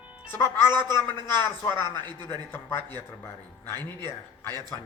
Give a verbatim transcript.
Sebab Allah telah mendengar suara anak itu dari tempat ia terbaring. Nah ini dia ayat selanjutnya.